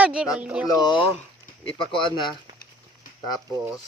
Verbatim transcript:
Tatlo. Ipakuan na. Tapos